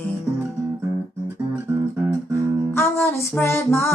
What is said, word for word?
I'm gonna spread my